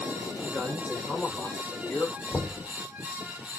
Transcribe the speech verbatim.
Guns and tomahawks are here.